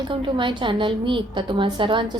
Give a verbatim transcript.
Welcome to my channel. मी एकता तुम्हा सर्वांचं